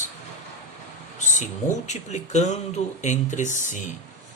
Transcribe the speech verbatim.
se multiplicando entre si.